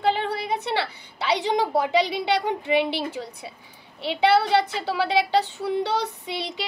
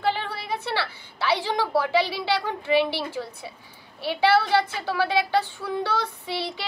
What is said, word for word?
Colour হয়ে গেছে না, তাই জন্য বটল গ্রিনটা এখন ট্রেন্ডিং চলছে। এটাও যাচ্ছে তোমাদের একটা সুন্দর সিল্কের